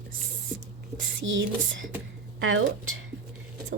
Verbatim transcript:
seeds out. It's a